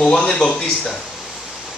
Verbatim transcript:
Juan el Bautista.